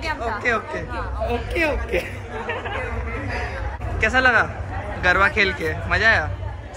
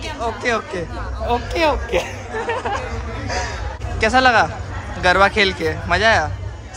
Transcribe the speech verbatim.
Okay okay okay okay कैसा लगा गरबा खेल के? मजा आया?